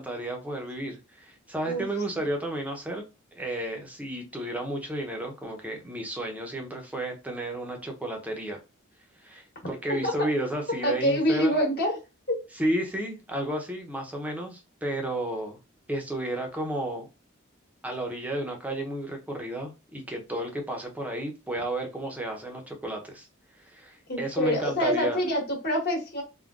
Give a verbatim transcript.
encantaría poder vivir. ¿Sabes qué me Uf, gustaría también hacer? Eh, si tuviera mucho dinero, como que mi sueño siempre fue tener una chocolatería. Porque he visto videos así ok, de Willy Instagram. Wonka. Sí, sí, algo así, más o menos, pero que estuviera como a la orilla de una calle muy recorrida y que todo el que pase por ahí pueda ver cómo se hacen los chocolates. Qué Eso me chévere. O sea, esa encantaría. sería tu profesión.